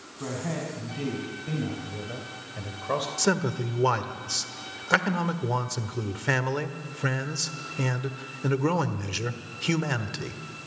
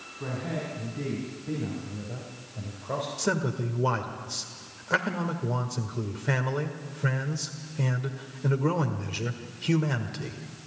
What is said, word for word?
where Hank and Gabe came out together and have crossed. Sympathy widens. Economic wants include family, friends, and, in a growing measure, humanity.